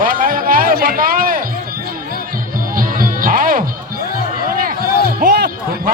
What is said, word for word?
บอลอะไรยังไงบอลน้อยเอา